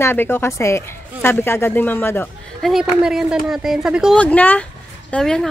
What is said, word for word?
Sabi ko kasi, sabi ka agad ni Mama Do, ano yung pamerienda natin? Sabi ko, wag na. Sabi yan,